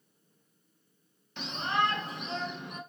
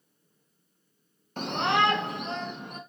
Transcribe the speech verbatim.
(no speech)